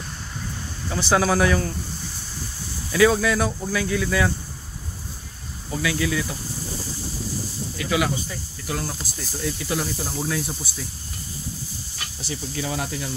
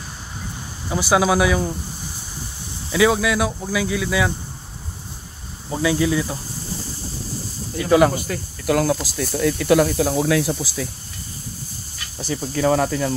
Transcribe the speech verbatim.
Kamusta naman na yung... Hindi, wag na yun, no? Wag na yung gilid na yan. Wag na yung gilid ito. Ito lang. Ito lang na poste. Ito, ito lang, ito lang. Wag na yung sa poste. Kasi pag ginawa natin yan,